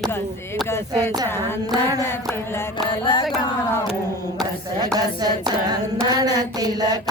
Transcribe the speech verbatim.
घसे घसे चंदन तिलक लगाऊं, घसे घसे चंदन तिलक